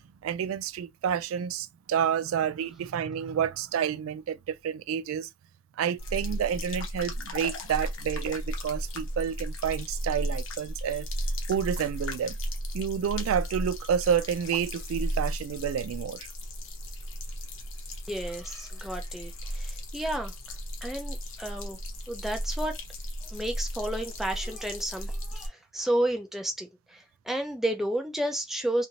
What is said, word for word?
And even street fashion stars are redefining what style meant at different ages. I think the internet helped break that barrier because people can find style icons uh, who resemble them. You don't have to look a certain way to feel fashionable anymore. Yes, got it. Yeah, and uh, that's what makes following fashion trends some so interesting. And they don't just show